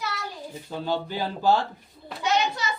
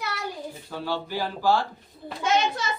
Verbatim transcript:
एक सौ नब्बे अनुपात एक सौ